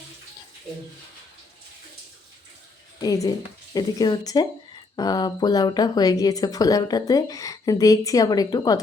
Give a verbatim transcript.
এই যে এদিকে হচ্ছে পোলাওটা হয়ে গিয়েছে। পোলাওটাতে দেখছি আবার একটু কত